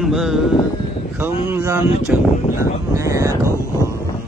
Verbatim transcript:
mơ không gian trầm lắng nghe câu hò